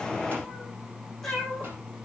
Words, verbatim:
(no speech)